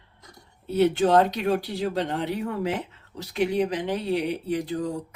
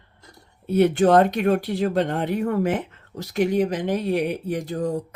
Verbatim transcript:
ये ज्वार की रोटी जो बना रही हूँ मैं, उसके लिए मैंने ये ये जो